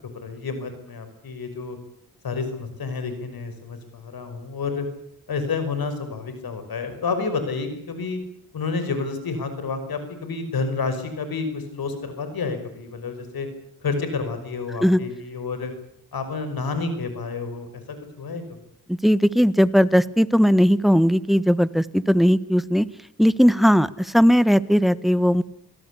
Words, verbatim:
शुक्र है। ये मत मैं आपकी ये जो सारी समस्या है देखिए मैं समझ पा रहा हूँ और ऐसा होना स्वाभाविक सा होता है। तो आप ये बताइए कि कभी उन्होंने ज़बरदस्ती हाँ करवा के आपकी कभी धनराशि का भी कुछ लॉस करवा दिया है कभी? मतलब जैसे खर्चे करवा दिए हो आपके ही और आप ना नहीं कह पाए हो, ऐसा कुछ हुआ है कभी? जी, देखिए ज़बरदस्ती तो मैं नहीं कहूँगी कि ज़बरदस्ती तो नहीं की उसने, लेकिन हाँ, समय रहते-रहते वो